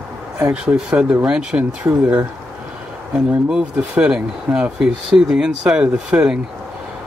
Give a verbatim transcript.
actually fed the wrench in through there and removed the fitting. Now if you see the inside of the fitting,